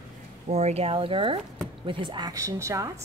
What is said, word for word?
Rory Gallagher with his action shots.